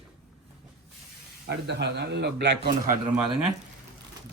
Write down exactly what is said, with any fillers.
அடுத்த கலர் நல்ல பிளாக் ஒன்று காட்டுறேன் பாருங்க.